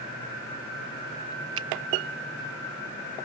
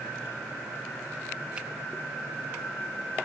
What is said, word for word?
(no speech)